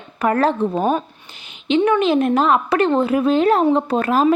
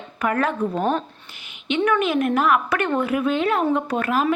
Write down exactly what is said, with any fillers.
பழகுவோம். இன்னொன்று என்னென்னா, அப்படி ஒருவேளை அவங்க பொறாமை